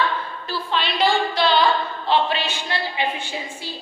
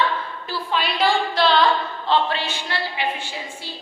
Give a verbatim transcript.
to find out the operational efficiency